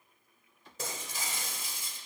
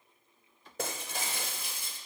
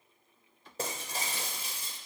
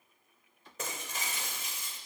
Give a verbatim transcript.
(no speech)